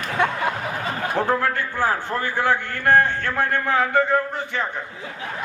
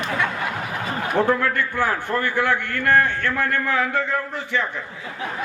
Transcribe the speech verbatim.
Automatic plant ચોવીસ કલાક ઈને એમાં ને એમાં અંડરગ્રાઉન્ડ જ થયા કરે.